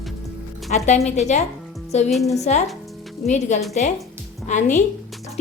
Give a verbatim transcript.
आता मी त्याच्यात चवीनुसार मीठ घालते आणि